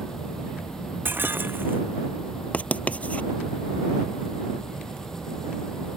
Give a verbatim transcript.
(no speech)